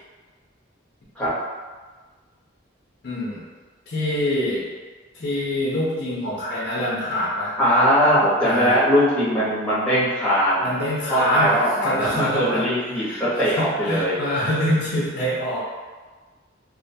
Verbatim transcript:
ครับอืมที่ที่รูปจริงของใครนะแลมพาร์ดปะอ่าผมอ่าจำได้แล้วรูปจริงมันมันเด้งคานมันเด้งเข้าค้างค่ายแล้วออกมาจำได้ แล้วมาโทนาลี่หยิบแล้วเตะออกไปเลย เออดึงทีมเตะออก